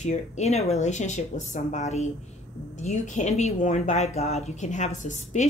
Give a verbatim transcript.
If you're in a relationship with somebody, you can be warned by God. You can have a suspicion